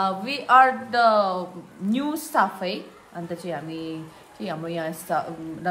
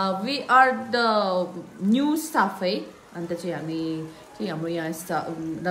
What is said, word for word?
We are the new staff है अन्त चाहिँ हामी चाहिँ हाम्रो यहाँ